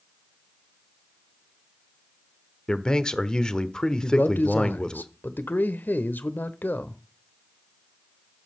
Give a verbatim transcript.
Their banks are usually pretty He thickly loved his lined with. eyes, but the gray haze would not go.